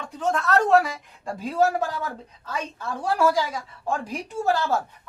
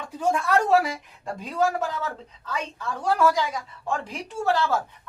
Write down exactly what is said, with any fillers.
प्रतिरोध are one है तो वी वन बराबर आई आर वन हो जाएगा और वी टू बराबर